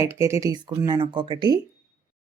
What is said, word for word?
బయటకైతే తీసుకుంటున్నాను ఒక్కొక్కటి.